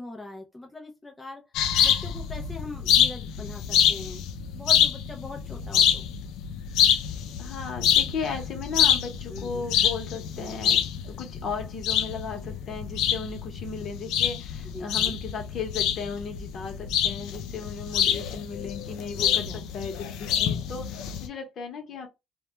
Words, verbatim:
हो रहा है। तो मतलब इस प्रकार बच्चों को कैसे हम धीरज बना सकते हैं, बहुत जो बच्चा बहुत छोटा हो तो? हाँ देखिए, ऐसे में ना बच्चों को बोल सकते हैं, कुछ और चीज़ों में लगा सकते हैं जिससे उन्हें खुशी मिले। देखिए हम उनके साथ खेल सकते हैं, उन्हें जिता सकते हैं, जिससे उन्हें मोटिवेशन मिले कि नहीं वो कर सकता है कुछ भी चीज़। तो मुझे लगता है ना कि हम